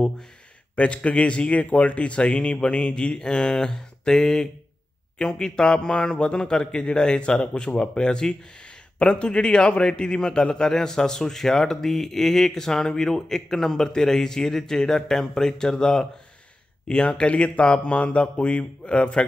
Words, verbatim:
ਪਿਚਕ ਗਏ ਸੀਗੇ, ਕੁਆਲਿਟੀ ਸਹੀ ਨਹੀਂ ਬਣੀ ਜੀ। ਅਤੇ ਕਿਉਂਕਿ ਤਾਪਮਾਨ ਵਧਣ ਕਰਕੇ ਜਿਹੜਾ ਇਹ ਸਾਰਾ ਕੁਛ ਵਾਪਰਿਆ ਸੀ। ਪਰੰਤੂ ਜਿਹੜੀ ਆਹ ਵਰਾਇਟੀ ਦੀ ਮੈਂ ਗੱਲ ਕਰ ਰਿਹਾ ਸੱਤ ਸੌ ਛਿਆਹਠ ਦੀ, ਇਹ ਕਿਸਾਨ ਵੀਰੋ ਇੱਕ ਨੰਬਰ 'ਤੇ ਰਹੀ ਸੀ। ਇਹਦੇ 'ਚ ਜਿਹੜਾ ਟੈਂਪਰੇਚਰ ਦਾ ਜਾਂ ਕਹਿ ਲਈਏ ਤਾਪਮਾਨ ਦਾ ਕੋਈ ਫੈਕਟ